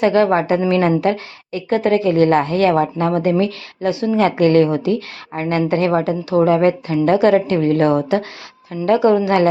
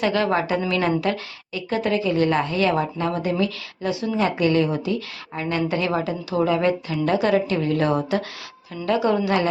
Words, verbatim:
सगळं वाटण मी नंतर एकत्र केलेलं आहे। या वाटणामध्ये मी लसूण घातलेली होती आणि नंतर हे वाटण थोडा वेळ थंड करत ठेवलेलं होतं। थंड करून झाल्या